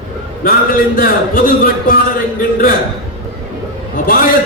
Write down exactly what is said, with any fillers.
நாங்கள் இந்த பொது வேட்பாளர் என்கின்ற அபாய